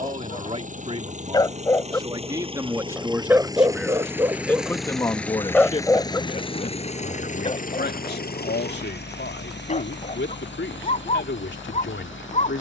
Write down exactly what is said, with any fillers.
all in a right frame of mind, so I gave them what stores I could spare and put them on board a ship that we met with, where we had friends, all save Clyde, who, with the priest, had a wish to join me.